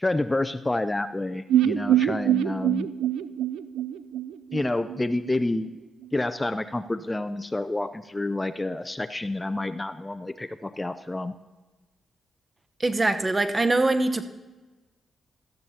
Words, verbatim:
try and diversify that way, you know, try and, um, you know, maybe, maybe get outside of my comfort zone and start walking through like a, a section that I might not normally pick a puck out from. Exactly. Like I know I need to